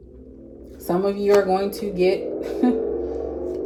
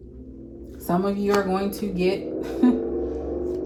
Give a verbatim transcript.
Some of you are going to get